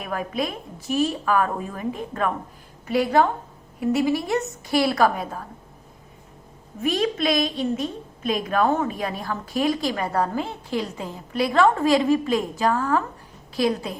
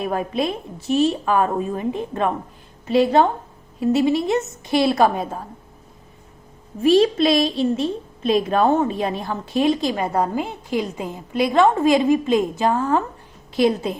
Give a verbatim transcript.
Y play, ji R O you N D ground, play ground Hindi meaning is खेल का मैदान। We play in the play ground यानी हम खेल के मैदान में खेलते हैं। Play ground where we play, जहाँ हम खेलते हैं।